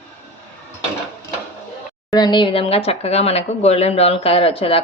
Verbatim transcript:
చూడండి ఈ విధంగా చక్కగా మనకు గోల్డెన్ బ్రౌన్ కలర్ వచ్చేదాకా